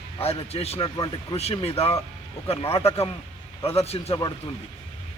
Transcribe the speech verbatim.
ఆయన చేసినటువంటి కృషి మీద ఒక నాటకం ప్రదర్శించబడుతుంది.